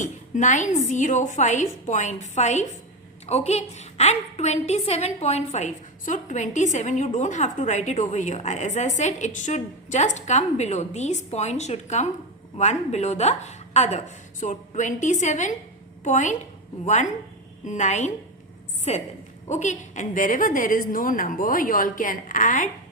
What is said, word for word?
nine oh five point five. Okay, and twenty-seven point five. So twenty-seven, you don't have to write it over here. As I said, it should just come below. These points should come one below the other. So twenty-seven point one nine seven. Okay, and wherever there is no number, you all can add